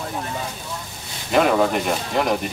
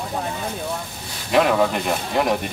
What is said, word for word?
牛柳的谢谢，牛柳的。